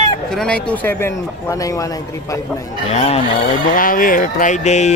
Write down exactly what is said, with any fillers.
zero nine two seven, one nine one nine three five nine. Ayan, okay. Bukawi, Friday.